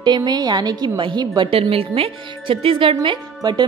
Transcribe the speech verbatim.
में यानी कि मही बटर मिल्क में। छत्तीसगढ़ में बटर